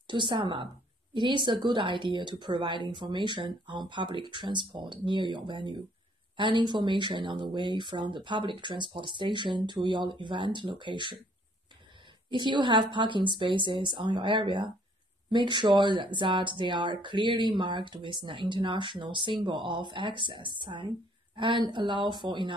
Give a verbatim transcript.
To sum up, it is a good idea to provide information on public transport near your venue, and information on the way from the public transport station to your event location. If you have parking spaces on your area, make sure that, that they are clearly marked with an international symbol of access sign and allow for enough